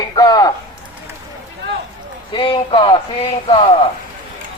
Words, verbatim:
cinco, cinco, cinco.